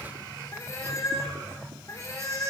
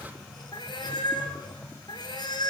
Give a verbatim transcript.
(no speech)